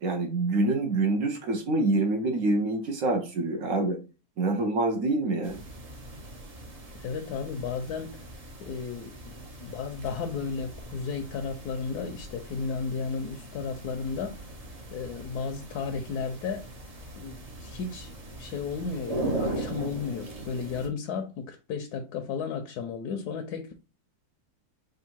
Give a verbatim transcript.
Yani günün gündüz kısmı yirmi bir yirmi iki saat sürüyor abi. İnanılmaz değil mi ya? Evet abi, bazen e, baz- daha böyle kuzey taraflarında, işte Finlandiya'nın üst taraflarında, e, bazı tarihlerde hiç şey olmuyor, yani akşam olmuyor. Böyle yarım saat mi, kırk beş dakika falan akşam oluyor. Sonra tek